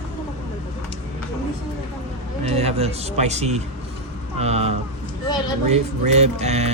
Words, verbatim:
And they have the spicy uh, rib, rib and